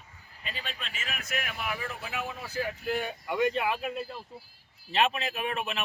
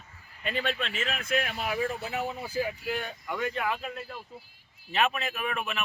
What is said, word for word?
એની મારી પાસે નિરણ છે, એમાં અવેડો બનાવવાનો છે. એટલે હવે જે આગળ લઈ જાઉં છું ત્યાં પણ એક અવેડો બનાવ